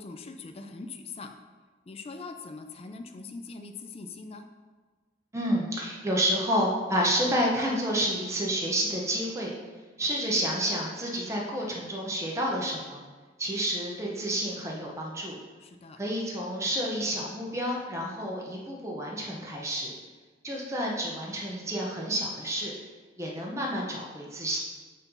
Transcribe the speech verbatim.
总是觉得很沮丧。你说要怎么才能重新建立自信心呢？嗯，有时候把失败看作是一次学习的机会，试着想想自己在过程中学到了什么，其实对自信很有帮助。是的。可以从设立小目标，然后一步步完成开始，就算只完成一件很小的事，也能慢慢找回自信。